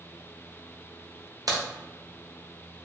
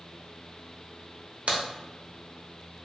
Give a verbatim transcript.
(no speech)